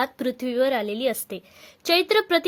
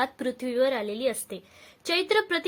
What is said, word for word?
पृथ्वीवर आलेली असते. चैत्र प्रति